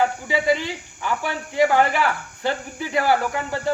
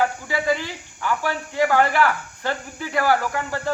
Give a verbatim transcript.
कुठेतरी आपण ते बाळगा, सद्बुद्धी ठेवा, लोकांबद्दल